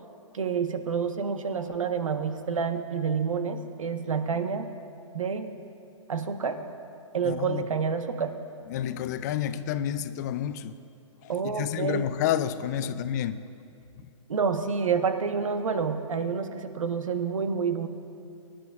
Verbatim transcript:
que se produce mucho en la zona de Mahuixtlán y de Limones, es la caña de azúcar, el alcohol de caña de azúcar. El licor de caña, aquí también se toma mucho. Oh, y se hacen okay. remojados con eso también. No, sí, aparte hay unos, bueno, hay unos que se producen muy, muy duros.